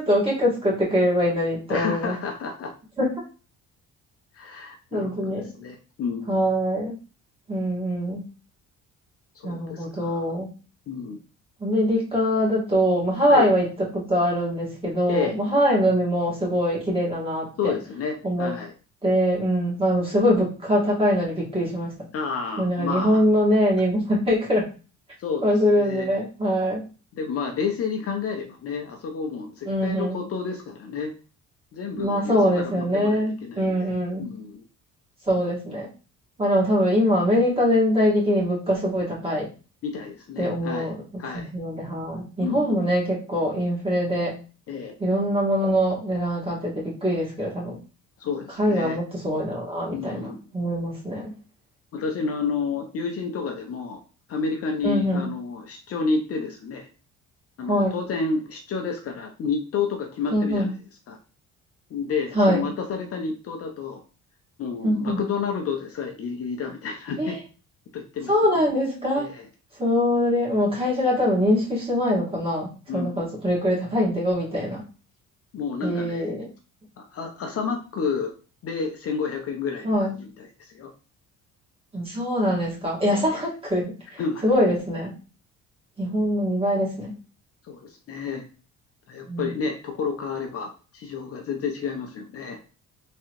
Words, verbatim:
と大きく作ってくれればいいのにって思います。なるほどですね。うん、はい。うんうん。なるほど。うん、アメリカだと、まあ、ハワイは行ったことあるんですけど、ええ、まあ、ハワイの海もすごい綺麗だなって思って、うん、まあ、すごい物価高いのにびっくりしました。もうなんか日本のね、にばいくらいはするんでね。はい。でもまあ冷静に考えればね、あそこも絶対の高騰ですからね。全部まあそうですよね。うんうん。そうですね。まあでも多分今アメリカ全体的に物価すごい高いみたいですね。って思うので、はい。日本もね、結構インフレでいろんなものの値段が上がっててびっくりですけど、多分海外はもっとすごいだろうなみたいな思いますね。私のあの友人とかでもアメリカにあの出張に行ってですね。はい、当然出張ですから日当とか決まってるじゃないですか。うんうん、で、はい、その渡された日当だともう、うんうん、マクドナルドでさえギリギリだみたいなね。そうなんですか、えー、それもう会社が多分認識してないのかな、うん、その数これくらい高いんだよみたいな。もうなんかね、えー、あ朝マックでせんごひゃくえんぐらいみたいですよ。はい、そうなんですか。え、朝マックすごいですね。日本のにばいですね。そうですね。やっぱりね、ところ変われば市場が全然違いますよね。